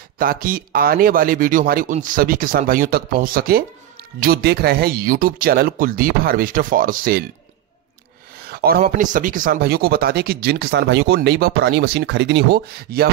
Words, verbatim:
ताकि आने वाले वीडियो हमारी उन सभी किसान भाइयों तक पहुंच सके जो देख रहे हैं YouTube channel Kuldeep harvester for sale. और हम अपने सभी किसान भाइयों को बता दें कि जिन किसान भाइयों को नई व पुरानी मशीन खरीदनी हो या